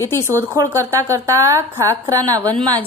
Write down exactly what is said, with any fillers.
તેથી શોધખોળ કરતા કરતા ખાખરાના વનમાં